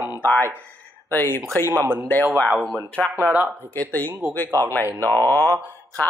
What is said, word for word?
cầm tay. Thì khi mà mình đeo vào và mình track nó đó thì cái tiếng của cái con này nó khá